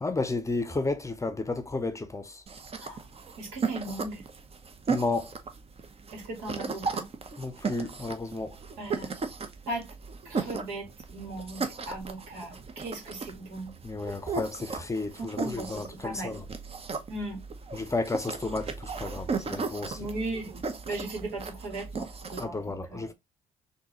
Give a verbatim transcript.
Ah bah j'ai des crevettes, je vais faire des pâtes aux crevettes, je pense. Est-ce que t'as une langue? Non. Est-ce que t'en as beaucoup? Non plus, malheureusement. Euh, pâtes, crevettes, mangue, avocat. Qu'est-ce que c'est bon. Mais ouais, incroyable, c'est frais et tout. J'avoue, j'ai besoin d'un truc comme ça. Mm. Je vais faire avec la sauce tomate et tout, c'est pas grave. C'est bon aussi. Oui, bah, j'ai fait des pâtes aux crevettes. Ah bah voilà. Je...